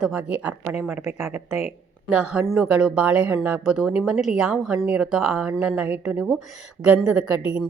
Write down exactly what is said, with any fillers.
ಮುಕ್ತವಾಗಿ ಅರ್ಪಣೆ ಮಾಡಬೇಕಾಗತ್ತೆ. ಹಣ್ಣುಗಳು ಬಾಳೆಹಣ್ಣಾಗ್ಬೋದು, ನಿಮ್ಮ ಮನೇಲಿ ಯಾವ ಹಣ್ಣು ಇರುತ್ತೋ ಆ ಹಣ್ಣನ್ನು ಇಟ್ಟು ನೀವು ಗಂಧದ ಕಡ್ಡಿಯಿಂದ